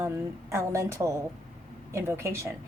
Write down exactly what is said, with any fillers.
um, elemental invocation.